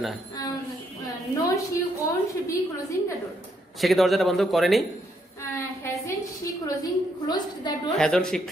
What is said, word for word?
Um, no, she won't be closing the door. সে কি দরজাটা বন্ধ করেনি? Uh, hasn't she closing closed the door? Hasn't she